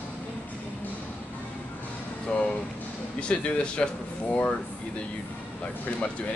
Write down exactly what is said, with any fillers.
So you should do this just before either you like pretty much do anything.